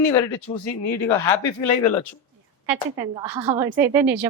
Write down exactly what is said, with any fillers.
అన్ని వెరైటీ చూసి నీట్ గా హ్యాపీ ఫీల్ అయ్యి వెళ్ళొచ్చు. ఖచ్చితంగా అయితే నిజం.